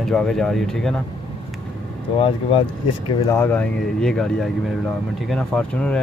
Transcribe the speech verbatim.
जो आगे जा रही है, ठीक है ना। तो आज के बाद इसके व्लॉग आएंगे, ये गाड़ी आएगी मेरे व्लॉग में, ठीक है ना। फॉर्च्यूनर है।